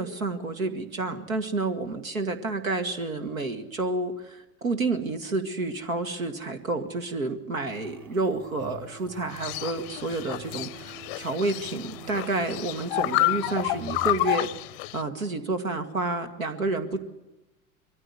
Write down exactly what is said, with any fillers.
算过这笔账，但是呢，我们现在大概是每周固定一次去超市采购，就是买肉和蔬菜，还有所有所有的这种调味品。大概我们总的预算是一个月，呃，自己做饭花两个人不